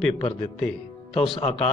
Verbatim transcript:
paper दिते तां उस आकाश